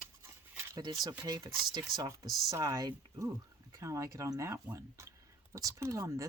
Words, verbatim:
but it's okay if it sticks off the side. Ooh, I kind of like it on that one. Let's put it on this